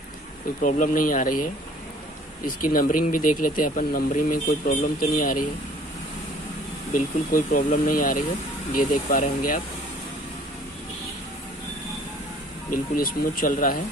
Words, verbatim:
कोई प्रॉब्लम नहीं आ रही है। इसकी नंबरिंग भी देख लेते हैं अपन, नंबरिंग में कोई प्रॉब्लम तो नहीं आ रही है, बिल्कुल कोई प्रॉब्लम नहीं आ रही है। ये देख पा रहे होंगे आप, बिल्कुल स्मूथ चल रहा है।